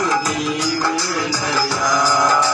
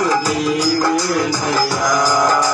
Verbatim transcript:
నీవేనయ్యా